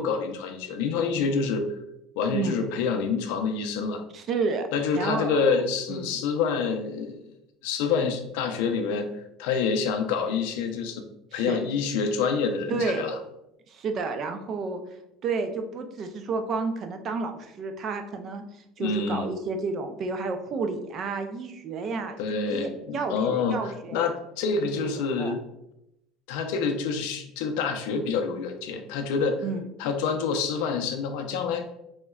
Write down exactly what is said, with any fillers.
搞临床医学，临床医学就是完全就是嗯。培养临床的医生了。是，那就是他这然后个师嗯。师范师范大学里面，他也想搞一些就是培养是。医学专业的人才对，啊。是的，然后对，就不只是说光可能当老师，他还可能就是搞一嗯。些这种，比如还有护理啊、医学呀，就医对，药学哦，药学呀，那这个就这种的。是他这个就是学这个大学比较有远见，他觉得嗯。他专做师范生的话，将来